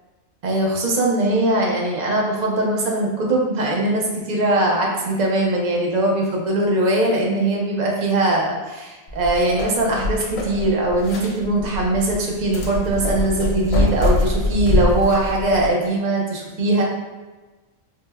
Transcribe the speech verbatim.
أيوه، خصوصًا إن هي يعني أنا بافضّل مثلًا الكُتب، مع إن ناس كتيرة عكسي تمامًا يعني، اللي هو بيفضّلوا الرواية لإن هي بيبقى فيها آآ يعني مثلًا أحداث كتير أو إن أنتِ بتبقي متحمّسة تشوفي البارت مثلًا نزل جديد أو تشوفي لو هو حاجة قديمة تشوفيها.